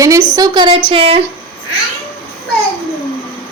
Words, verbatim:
Dennis શું કરે છે?